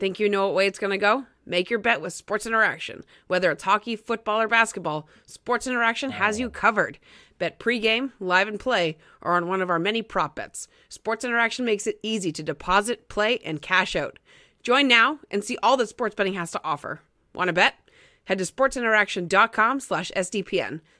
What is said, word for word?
Think you know what way it's going to go? Make your bet with Sports Interaction. Whether it's hockey, football, or basketball, Sports Interaction has you covered. Bet pregame, live and play, or on one of our many prop bets. Sports Interaction makes it easy to deposit, play, and cash out. Join now and see all that sports betting has to offer. Want to bet? Head to sportsinteraction.com slash SDPN.